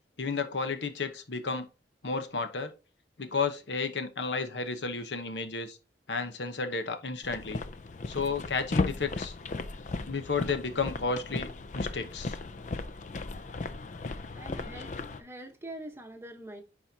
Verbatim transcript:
Even the quality checks become more smarter because A I can analyze high resolution images and sensor data instantly. So, catching defects before they become costly mistakes. And health, healthcare is another might